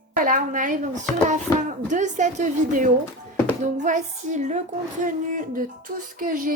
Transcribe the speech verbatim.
Voilà, on arrive donc sur la fin de cette vidéo. Donc voici le contenu de tout ce que j'ai